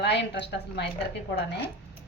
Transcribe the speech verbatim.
చాలా ఇంట్రెస్ట్ అసలు మా ఇద్దరికి కూడానే.